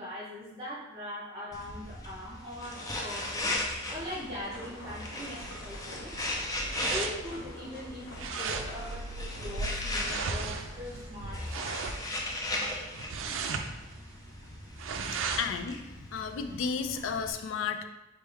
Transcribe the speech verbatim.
Rises that wrap around a horse person or like gathering continuous culturally. We could even integrate our towards media smart cities. And uh, with these uh, smart